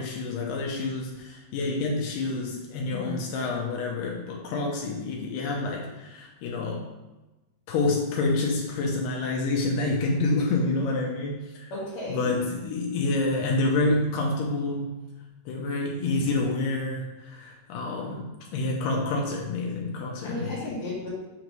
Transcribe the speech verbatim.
shoes, like other shoes. Yeah, you get the shoes in your own style and whatever. But Crocs, you, you, you have like, you know, post-purchase personalization that you can do. You know what I mean? Okay. But yeah, and they're very comfortable. They're very easy to wear. Um, yeah, Croc, Crocs are amazing. Crocs are I mean, I amazing. can get with